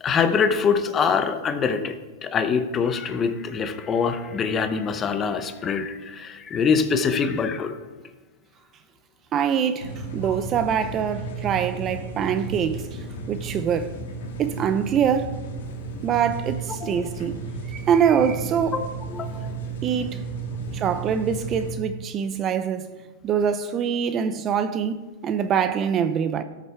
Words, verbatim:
Hybrid foods are underrated. I eat toast with leftover biryani masala spread. Very specific but good. I eat dosa batter fried like pancakes with sugar. It's unclear, but it's tasty. And I also eat chocolate biscuits with cheese slices. Those are sweet and salty, and the battle in every bite.